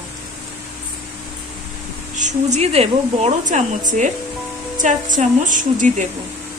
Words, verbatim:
সুজি দেব, বড় চামচের চার চামচ সুজি দেব।